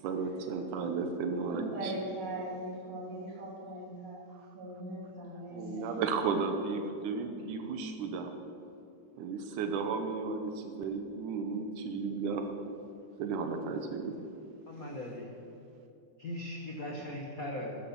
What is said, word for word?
para centrale effettivamente. نه به خدا دیو ببین بیهوش بودم، یعنی صداها میومد چیزایی میبینید چجوری بودم، خیلی حالت عجیبی بود. محمد علی هیچکی قشنگ‌تره